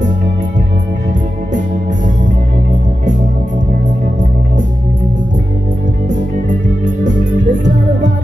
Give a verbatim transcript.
It's not about